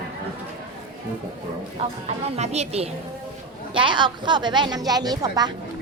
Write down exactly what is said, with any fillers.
เอาอันนั้นมาพี่ติย้ายเอาเข้าไปไว้น้ำยายลีพอปะ